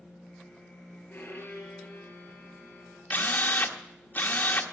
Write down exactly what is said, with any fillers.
(no speech)